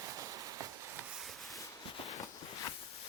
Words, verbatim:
(no speech)